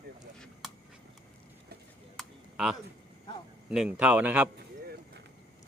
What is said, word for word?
อ่ะหนึ่งเท่านะครับ